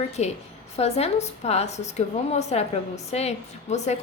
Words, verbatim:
Porque fazendo os passos que eu vou mostrar para você, você